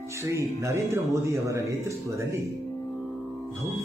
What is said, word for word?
ಶ್ರೀ ನರೇಂದ್ರ ಮೋದಿ ಅವರ ನೇತೃತ್ವದಲ್ಲಿ ಬಹು